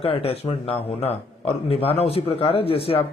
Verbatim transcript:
का अटैचमेंट ना होना और निभाना उसी प्रकार है जैसे आप